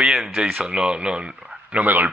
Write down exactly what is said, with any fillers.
Bien, Jason, no, no, no me golpees.